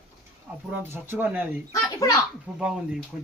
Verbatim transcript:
అప్పుడు అంత స్వచ్ఛగా ఉన్నది ఇప్పుడు బాగుంది.